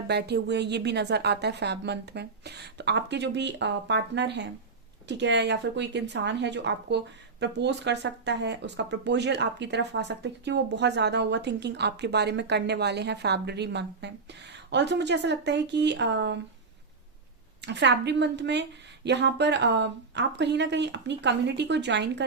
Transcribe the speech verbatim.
बैठे हुए ये भी नजर आता है फेब मंथ में। तो आपके जो भी पार्टनर हैं, ठीक है, या फिर कोई एक इंसान है जो आपको प्रपोज कर सकता है, उसका प्रपोजल आपकी तरफ आ सकता है, क्योंकि वो बहुत ज्यादा ओवर थिंकिंग आपके बारे में करने वाले हैं फरवरी मंथ में। ऑल्सो मुझे ऐसा लगता है कि फरवरी मंथ में यहाँ पर आ, आप कहीं ना कहीं अपनी कम्युनिटी को ज्वाइन कर